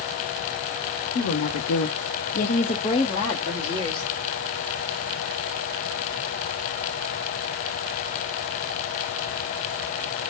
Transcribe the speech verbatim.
He will never do it, yet he is a brave lad for his years.